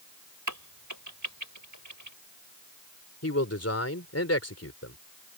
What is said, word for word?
He will design and execute them.